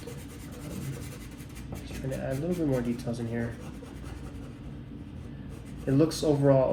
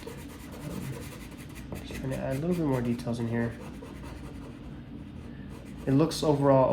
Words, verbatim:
Just trying to add a little bit more details in here. It looks overall